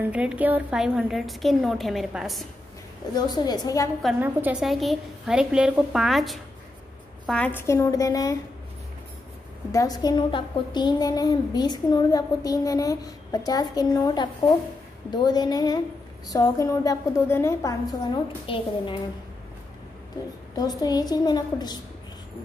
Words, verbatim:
Hundred के और five hundreds के नोट है मेरे पास। तो दोस्तों जैसा कि आपको करना कुछ ऐसा है कि हर एक प्लेयर को पाँच पाँच के नोट देना है, दस के नोट आपको तीन देने हैं, बीस के नोट भी आपको तीन देने हैं, पचास के नोट आपको दो देने हैं, सौ के नोट भी आपको दो देने हैं, पाँच सौ का नोट एक देना है। तो दोस्तों ये चीज़ मैंने आपको